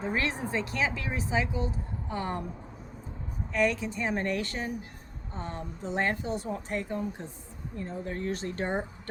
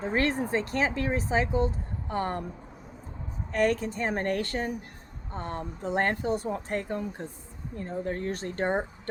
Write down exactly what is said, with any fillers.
The reasons they can't be recycled, um, A, contamination. Um, the landfills won't take them because, you know, they're usually dirt.